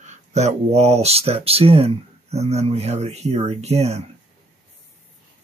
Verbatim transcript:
that wall steps in, and then we have it here again.